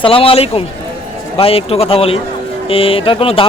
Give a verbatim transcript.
আসসালামু আলাইকুম ভাই, একটু কথা বলি, এটার কোনো দাম